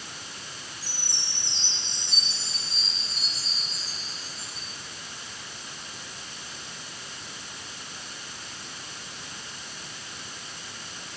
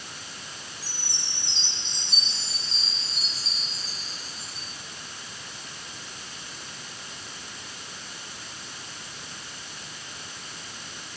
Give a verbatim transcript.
(no speech)